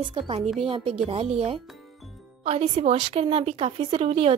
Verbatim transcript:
इसका पानी भी यहाँ पे गिरा लिया है। और इसे वॉश करना भी काफ़ी ज़रूरी होता है।